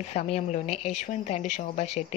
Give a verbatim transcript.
సమయంలోనే యశ్వంత్ అండ్ శోభా శెట్టి